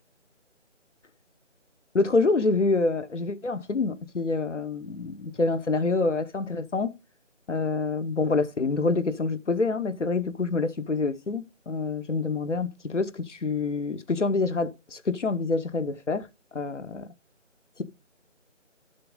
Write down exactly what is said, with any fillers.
L'autre jour, j'ai vu, heu, j'ai vu un film qui, hem, qui avait un scénario, heu, assez intéressant. Heu, bon voilà, c'est une drôle de question que je vais te poser, hein, mais c'est vrai que du coup, je me la suis posée aussi. Heu, je me demandais un petit peu ce que tu ce que tu envisageras ce que tu envisagerais de faire, heu, si